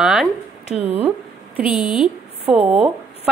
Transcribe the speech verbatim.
One, two, three, four, five.